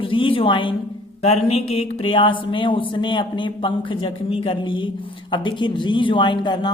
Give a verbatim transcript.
Rejoin करने के एक प्रयास में उसने अपने पंख जख्मी कर लिए। अब देखिए रीज्वाइन करना